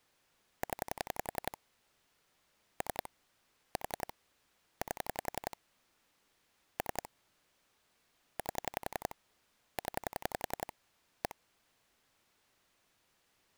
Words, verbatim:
(no speech)